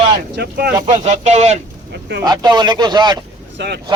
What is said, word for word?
छप्पन सत्तावन अट्ठावन एकोणसाठ साठ